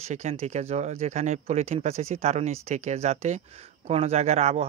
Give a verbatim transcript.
সেখান থেকে যেখানে পলিথিন পেঁচাইছি তারও নিচ থেকে, যাতে কোনো জায়গার আবহাওয়া